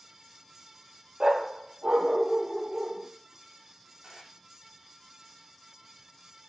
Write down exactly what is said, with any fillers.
(no speech)